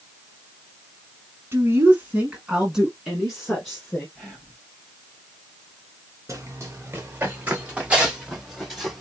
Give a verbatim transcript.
Do you think I'll do any such thing?